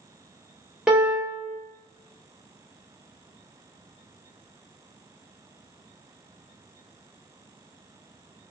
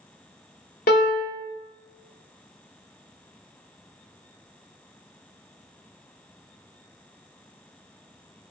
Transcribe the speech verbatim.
(no speech)